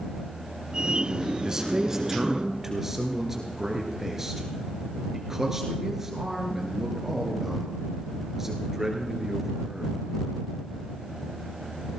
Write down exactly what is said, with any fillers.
His face turned to a semblance of gray paste. He clutched the youth's arm and looked all about him, as if dreading to be overheard.